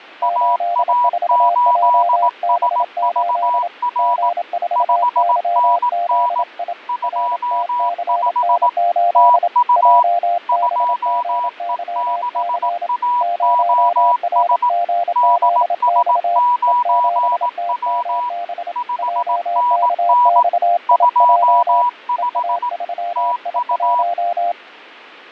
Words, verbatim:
(no speech)